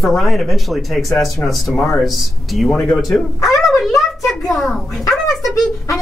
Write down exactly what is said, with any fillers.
If Orion eventually takes astronauts to Mars, do you want to go too? I would love to go. I want to be an